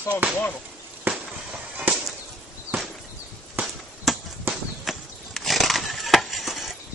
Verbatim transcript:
Só no ano.